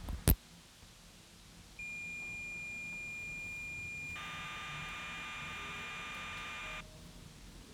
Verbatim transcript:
(no speech)